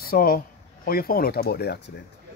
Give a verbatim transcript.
So, how you found out about the accident?